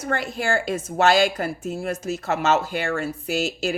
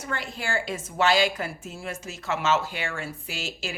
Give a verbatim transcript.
right here is why I continuously come out here and say it